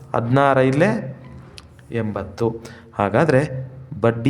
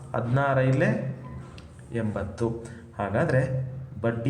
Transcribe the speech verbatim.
ಹದಿನಾರೈದಲೇ ಎಂಬತ್ತು. ಹಾಗಾದರೆ ಬಡ್ಡಿ